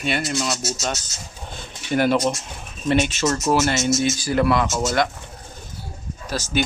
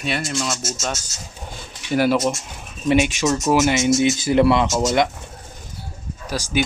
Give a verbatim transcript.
Yan, yung mga butas. Tinano ko. Minake sure ko na hindi sila makakawala. Tapos dito